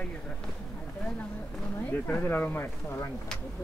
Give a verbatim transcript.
Detrás de la loma blanca.